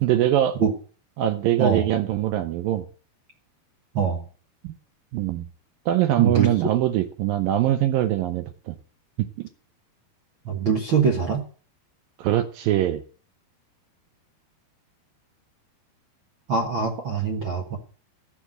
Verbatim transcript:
근데 내가, 뭐, 아, 내가 얘기한 어, 동물은 아니고, 어, 음, 땅에 담으면 물속, 나무도 있구나. 나무는 생각을 내가 안 해봤다. 아, 물속에 살아? 그렇지. 아, 아, 아닌데, 악어.